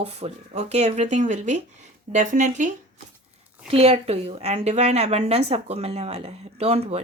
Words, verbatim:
hopefully. Okay, everything will be definitely clear to you and divine abundance आपको मिलने वाला है. Don't worry.